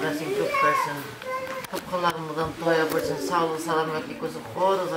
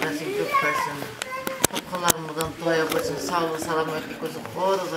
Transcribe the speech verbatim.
Sen çok versin. Topkalarımızdan doya versin. Sağlığı, selametlik olsun.